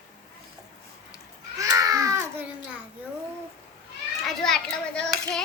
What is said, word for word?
ગરમ લાગ્યો. હજુ આટલો બધો છે.